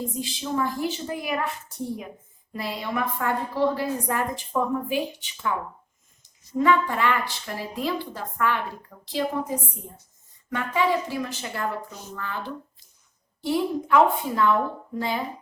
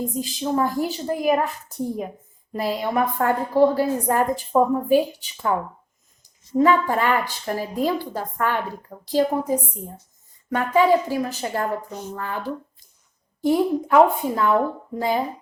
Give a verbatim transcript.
existia uma rígida hierarquia, né? É uma fábrica organizada de forma vertical. Na prática, né, dentro da fábrica, o que acontecia? Matéria-prima chegava para um lado e, ao final, né,